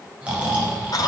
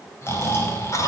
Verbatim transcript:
(no speech)